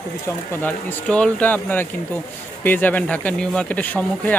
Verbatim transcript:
খুবই চমৎকার। স্টলটা আপনারা কিন্তু পেয়ে যাবেন ঢাকা নিউ মার্কেটের সম্মুখে।